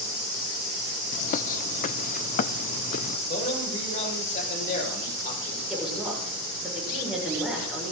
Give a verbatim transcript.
Photo rerun secondary option. It was locked, but the key had been left on the